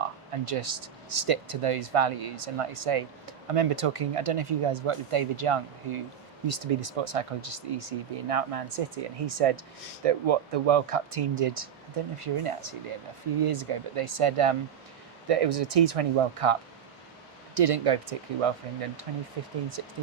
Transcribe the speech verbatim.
and just stick to those values. And like you say, I remember talking, I don't know if you guys worked with David Young, who used to be the sports psychologist at E C B, now at Man City, and he said that what the World Cup team did, I don't know if you're in it actually, Liam, a few years ago, but they said um, that it was a T twenty World Cup, didn't go particularly well for England, twenty fifteen sixteen